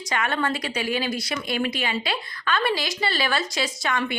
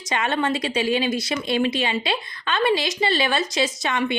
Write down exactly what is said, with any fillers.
చాలా మందికి తెలియని విషయం ఏమిటి అంటే ఆమె నేషనల్ లెవెల్ చెస్ ఛాంపియన్.